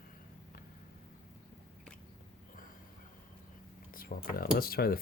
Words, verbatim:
Swap it out. Let's try the